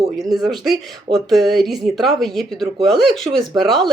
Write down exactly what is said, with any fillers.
Не завжди от різні трави є під рукою. Але якщо ви збирали,